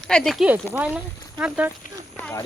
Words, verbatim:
এই দেখ কি হয়েছে ভাই না হাত ধর